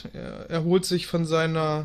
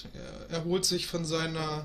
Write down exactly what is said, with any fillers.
Er erholt sich von seiner